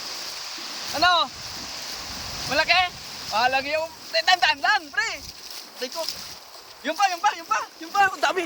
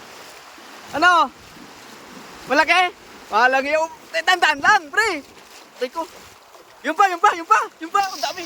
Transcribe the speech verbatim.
Ano? Malaki? Malaki yung... Tandaan lang, pre! Ito. Yung pa, yung pa, yung pa, yung pa, ang dami.